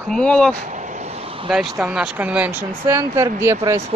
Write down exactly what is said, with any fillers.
Молов. Дальше там наш конвеншн-центр, где происходит